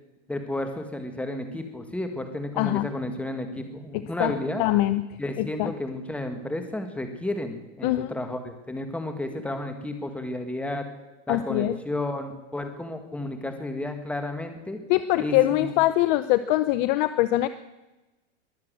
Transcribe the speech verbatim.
del poder socializar en equipo, ¿sí? De poder tener como que esa Ajá, conexión en equipo. Es una habilidad exactamente, que siento que exacto. muchas empresas requieren en sus Ujú, trabajadores, tener como que ese trabajo en equipo, solidaridad, la así es. conexión, poder como comunicar sus ideas claramente Sí, y porque es muy sin... fácil usted conseguir una persona